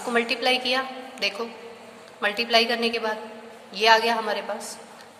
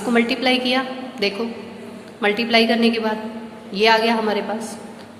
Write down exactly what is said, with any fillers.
को मल्टीप्लाई किया, देखो मल्टीप्लाई करने के बाद ये आ गया हमारे पास।